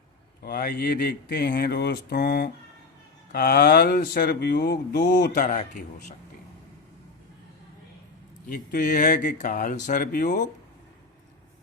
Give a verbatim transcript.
तो आइए देखते हैं दोस्तों, काल सर्पयोग दो तरह के हो सकते हैं। एक तो यह है कि काल सर्पयोग,